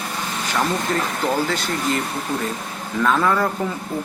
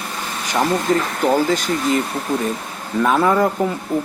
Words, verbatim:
সামুদ্রিক তলদেশে গিয়ে পুকুরের নানা রকম